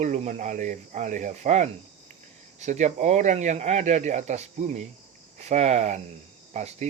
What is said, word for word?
kullu man 'alaiha fan. Setiap orang yang ada di atas bumi fan, pasti